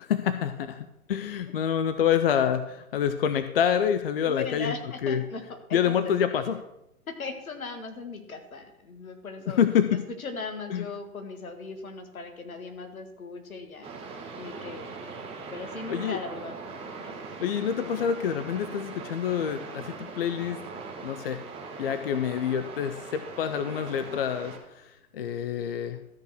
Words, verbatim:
No, no te vayas a a desconectar y salir a la calle, ¿Verdad? porque No, Día de eso Muertos ya pasó. eso nada más en mi casa. No, por eso lo escucho nada más yo con mis audífonos para que nadie más lo escuche y ya, ni que pero sí, Oye nunca lo hago. oye, ¿y no te ha pasado que de repente estás escuchando así tu playlist? No sé, ya que medio te sepas algunas letras, eh